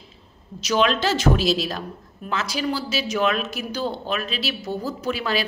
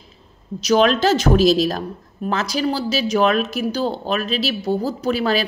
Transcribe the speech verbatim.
জলটা ঝরিয়ে নিলাম। মাছের মধ্যে জল কিন্তু অলরেডি বহুত পরিমাণে